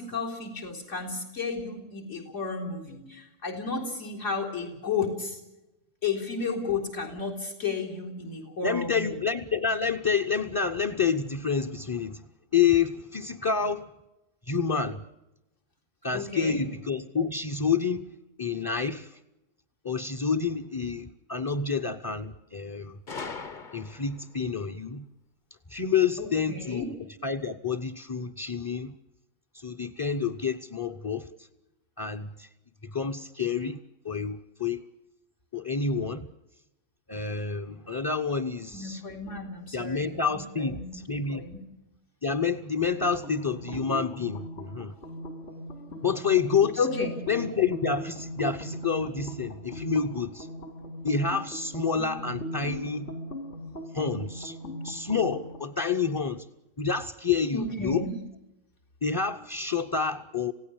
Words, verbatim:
physical features can scare you in a horror movie, I do not see how a goat, a female goat, cannot scare you in a Let me horror tell you. movie. Let me tell, now. Let me tell you. Let me now. Let me tell you the difference between it. A physical human can scare you Okay. because she's holding a knife or she's holding a an object that can um, inflict pain on you. Females tend to Okay. modify their body through gymming, so they kind of get more buffed, and it becomes scary for a, for a, for anyone. Um, another one No, is for a man, I'm their sorry, mental I'm state, sorry for maybe you. their men, the mental state of the human being. Mhm. But for a goat, Okay. let me tell you their, phys- their physical distance, a female goat, they have smaller and tiny horns, small or tiny horns. Will that scare you? No. Okay. They have shorter or